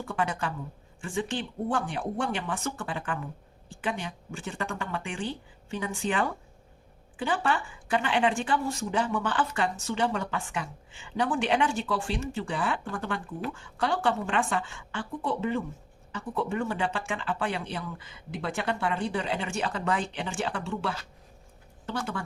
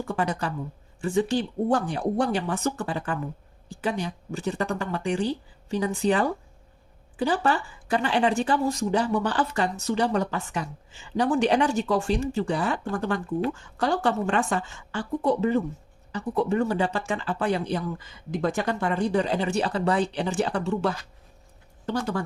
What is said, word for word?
kepada kamu. Rezeki, uang ya, uang yang masuk kepada kamu. Ikan ya, bercerita tentang materi, finansial. Kenapa? Karena energi kamu sudah memaafkan, sudah melepaskan. Namun di energi Coffin juga, teman-temanku, kalau kamu merasa, aku kok belum, aku kok belum mendapatkan apa yang yang dibacakan para reader, energi akan baik, energi akan berubah. Teman-teman,